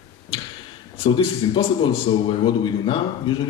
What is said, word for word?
So this is impossible, so uh, what do we do now? Usually